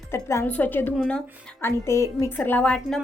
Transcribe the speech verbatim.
तर तांदूळ स्वच्छ धुवणं आणि ते मिक्सरला वाटणं